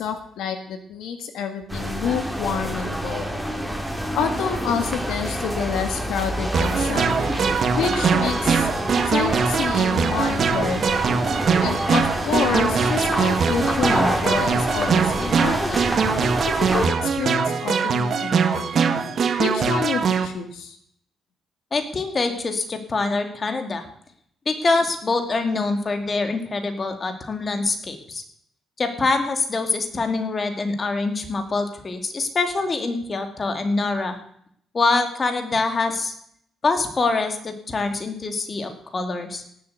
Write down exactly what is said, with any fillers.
soft light that makes everything look warm and cold. Autumn also tends to be less crowded and sunny, which makes sightseeing more enjoyable. And of course, just like cultural gatherings always give streets opportunity. Which one would you choose? I think I'd choose Japan or Canada because both are known for their incredible autumn landscapes. Japan has those stunning red and orange maple trees, especially in Kyoto and Nara, while Canada has vast forests that turns into a sea of colors.